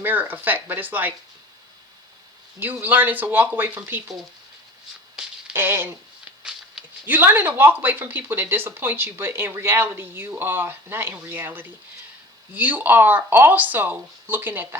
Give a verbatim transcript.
mirror effect, but it's like you learning to walk away from people, and you learning to walk away from people that disappoint you, but in reality you are not in reality you are also looking at the